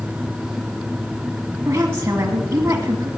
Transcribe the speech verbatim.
Perhaps, however, you might